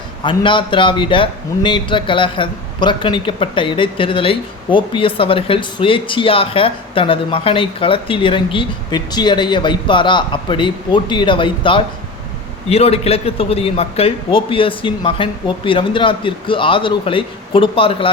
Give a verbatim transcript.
அண்ணா திராவிட முன்னேற்ற கழக புறக்கணிக்கப்பட்ட இடைத்தேர்தலை ஓபிஎஸ் அவர்கள் சுயேட்சையாக தனது மகனை களத்தில் இறங்கி வெற்றியடைய வைப்பாரா? அப்படி போட்டியிட வைத்தால் ஈரோடு கிழக்கு தொகுதியின் மக்கள் ஓபிஎஸ்ஸின் மகன் ஓபி ரவீந்திரநாத்திற்கு ஆதரவுகளை கொடுப்பார்களா